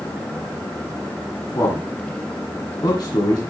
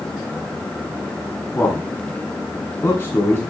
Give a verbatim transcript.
One. Bookstores